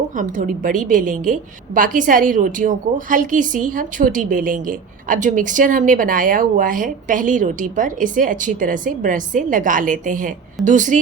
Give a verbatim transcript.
हम थोड़ी बड़ी बेलेंगे, बाकी सारी रोटियों को हल्की सी हम छोटी बेलेंगे। अब जो मिक्सचर हमने बनाया हुआ है पहली रोटी पर, इसे अच्छी तरह से ब्रश से लगा लेते हैं। दूसरी